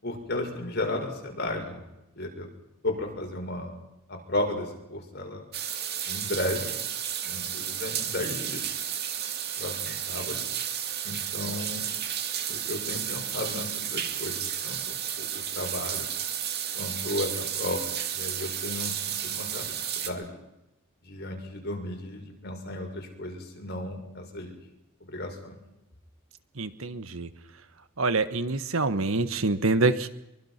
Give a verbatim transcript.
Porque elas têm me gerado ansiedade, e eu tô pra fazer uma a prova desse curso, ela em breve, inclusive em dez dias, próximo sábado. Então, eu eu tenho pensado nessas duas coisas, tanto o o trabalho, quanto essa prova. E aí eu tenho sentido uma certa dificuldade de, antes de dormir, de de pensar em outras coisas, senão essas obrigações. Entendi. Olha, inicialmente, entenda que